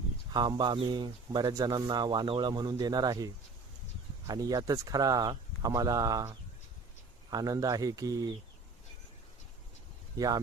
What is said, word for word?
हा आंबा आम्ही बऱ्याच जणांना वानवळा म्हणून देणार आहे आणि यातच खरा आम्हाला आनंद आहे की या